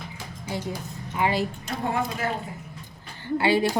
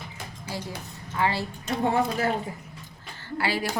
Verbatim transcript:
এই যে আর এই আর এই দেখুন